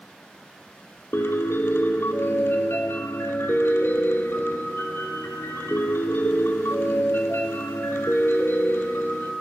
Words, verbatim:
(no speech)